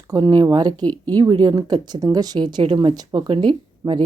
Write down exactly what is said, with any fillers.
కొనే వారికి ఈ వీడియోని ఖచ్చితంగా షేర్ చేయడం మర్చిపోకండి. మరి